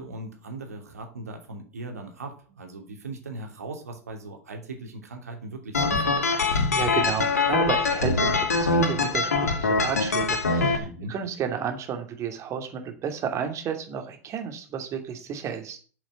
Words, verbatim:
und andere raten davon eher dann ab. Also, wie finde ich denn heraus, was bei so alltäglichen Krankheiten wirklich sinnvoll ist? Ja, genau. Gerade bei Erkältung gibt es viele widersprüchliche Ratschläge. Wir können uns gerne anschauen, wie du das Hausmittel besser einschätzt und auch erkennst, was wirklich sicher ist.